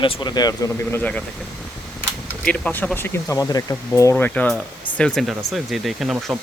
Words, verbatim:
Manage করে দেওয়ার জন্য বিভিন্ন জায়গা থেকে। এর পাশাপাশি কিন্তু আমাদের একটা বড় একটা সেল সেন্টার আছে, যেটা এখানে আমরা সব